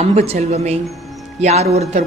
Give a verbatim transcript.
அன்பு செல்வமே, யார் ஒருத்தர்